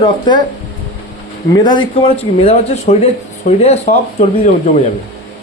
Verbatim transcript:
রক্তে মেধাধিক্য মানে মেধা হচ্ছে শরীরে শরীরে সব চর্বি জমে যাবে।